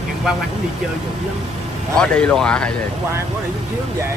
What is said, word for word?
Ngày qua qua cũng đi chơi dữ lắm. Có đi luôn hả hay gì? Hôm qua có đi chút xíu về.